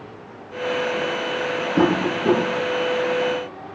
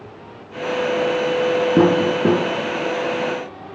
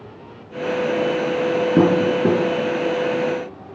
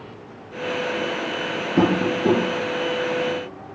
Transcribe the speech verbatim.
(no speech)